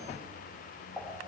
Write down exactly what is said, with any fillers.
(no speech)